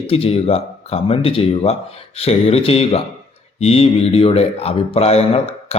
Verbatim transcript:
Like ചെയ്യുക, comment ചെയ്യുക, share ചെയ്യുക. ഈ വീഡിയോയുടെ അഭിപ്രായങ്ങൾ